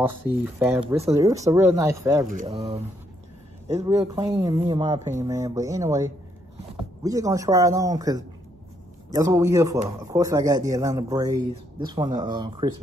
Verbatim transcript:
glossy fabric. So it's a real nice fabric. Um, it's real clean in me, in my opinion, man. But anyway, we just gonna try it on because that's what we here for. Of course, I got the Atlanta braids. This one, uh, Chris